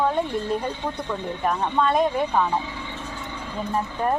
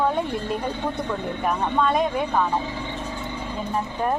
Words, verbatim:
போல லில்லிகள் பூத்து கொண்டிருக்காங்க. மழையவே காணோம். என்னத்த